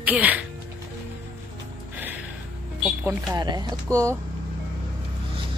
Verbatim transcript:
Popcorn खा रहा है।